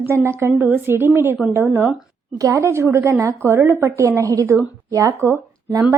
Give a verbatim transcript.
ಅದನ್ನು ಕಂಡು ಸಿಡಿಮಿಡಿಗೊಂಡವನು ಗ್ಯಾರೇಜ್ ಹುಡುಗನ ಕೊರಳು ಪಟ್ಟಿಯನ್ನು ಹಿಡಿದು, ಯಾಕೋ ನಂಬ